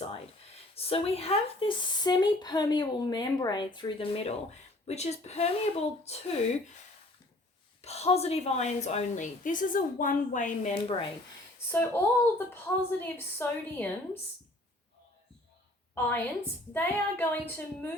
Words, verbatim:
side. So we have this semi-permeable membrane through the middle, which is permeable to positive ions only. This is a one-way membrane. So all the positive sodiums, ions, they are going to move